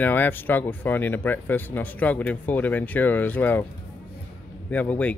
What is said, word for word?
Now I have struggled finding a breakfast, and I struggled in Fuerteventura as well the other week.